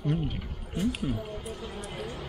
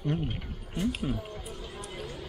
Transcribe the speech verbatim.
Mm. Mm-hmm.